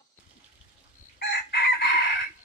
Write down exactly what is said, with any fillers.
(no speech)